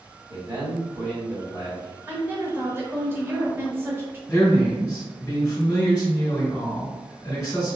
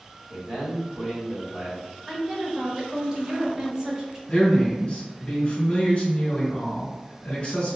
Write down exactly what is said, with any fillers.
They then put in the lead. Their names, being familiar to Neil et al. and accessible